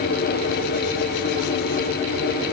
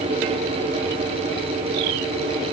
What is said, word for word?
(no speech)